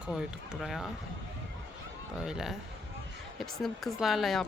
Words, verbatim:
koyduk buraya. Böyle. Hepsini bu kızlarla yaptık.